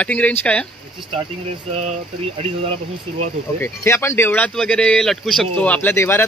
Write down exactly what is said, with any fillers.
Starting range काय आहे? Starting range तरी अडीच हजारापासून सुरुवात होते. ओके. हे आपण देवळात वगैरे लटकू शकतो, आपल्या देवाऱ्यात